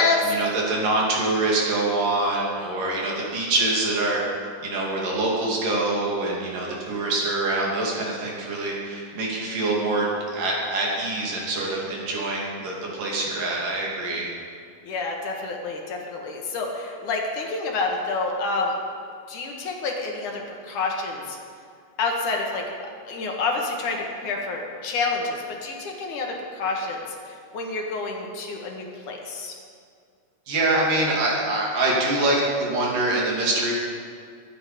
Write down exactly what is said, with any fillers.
you know, that the non-tourists go on, or, you know, the beaches that are, you know, where the locals go and, you know, the tourists are around. Those kind of things really make you feel more at, at ease and sort of enjoying the, the place you're at. I agree. Yeah, definitely, definitely. So, like thinking about it though, um, do you take like any other precautions outside of like, you know, obviously trying to prepare for challenges, but do you take any other precautions when you're going to a new place? Yeah, I mean, I, I, I do like the wonder and the mystery